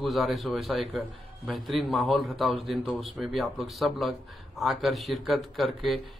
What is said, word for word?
गुजारिश हो, ऐसा एक बेहतरीन माहौल रहता उस दिन, तो उसमें भी आप लोग सब लोग आकर शिरकत करके